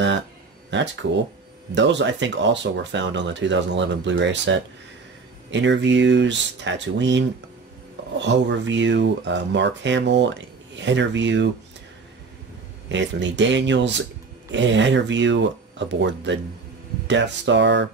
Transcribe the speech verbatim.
Uh, that's cool. Those, I think, also were found on the two thousand eleven Blu-ray set. Interviews, Tatooine, overview, uh, Mark Hamill, interview, Anthony Daniels, interview aboard the Death Star.